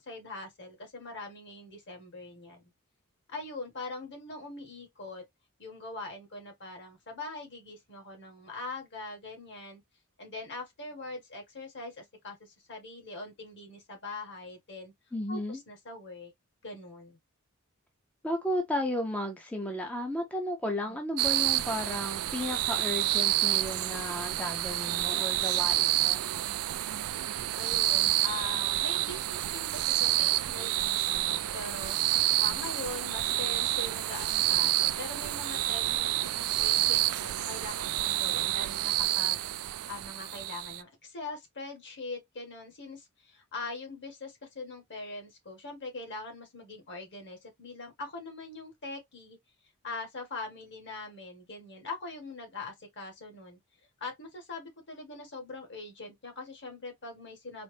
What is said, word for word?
side hustle kasi marami ngayong December niyan. Ayun, parang dun lang umiikot yung gawain ko na parang sa bahay gigising ako ng maaga, ganyan. And then afterwards, exercise, asikaso sa sarili, onting linis sa bahay, then Mhm. focus na sa work, gano'n. Bago tayo magsimula, ah, matanong ko lang, ano ba yung parang pinaka-urgent ngayon na gagawin mo or gawain mo? Ayun, ah, may business din kasi kami, small business. Pero, ah, ngayon mas parents ko yung nag-aasikaso. Pero may mga time na mas urgent na kailangan kong gawin lalo na kapag, ah, mga kailangan ng Excel, spreadsheet, gano'n. Since, ah, yung business kasi nung parents ko siyempre kailangan mas maging organized at bilang ako naman yung techie, ah, sa family namin, ganyan, ako yung nag-aasikaso nun. At masasabi ko talaga na sobrang urgent niya kasi siyempre 'pag may sinabi